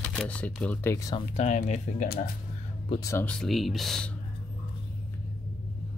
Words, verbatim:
because it will take some time if we're gonna put some sleeves.